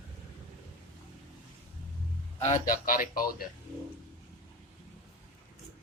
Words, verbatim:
Add the curry powder.